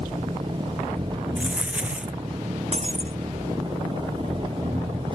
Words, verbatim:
(no speech)